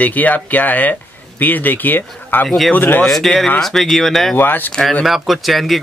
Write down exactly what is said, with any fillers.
देखिए आप क्या है पीस, देखिए आपको खुद लगेगा कि हाँ, पे गिवन है। वॉच एंड मैं आपको चैन की